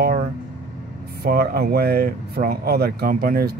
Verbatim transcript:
far, far away from other companies.